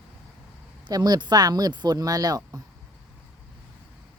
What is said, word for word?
แต่มืดฟ้ามืดฝนมาแล้ว